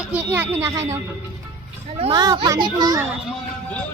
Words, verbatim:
Ingat mo na ka, no? Ma, panik mo nga.